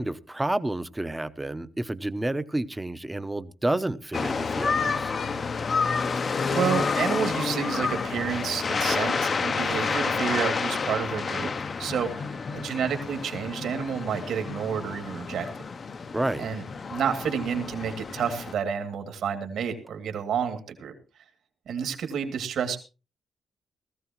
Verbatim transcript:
of problems could happen if a genetically changed animal doesn't fit in with the others? Well, animals use things like appearance and scent and behavior to figure out who's part of their group. So, a genetically changed animal might get ignored or even rejected. Right. And not fitting in can make it tough for that animal to find a mate or get along with the group. And this could lead to stress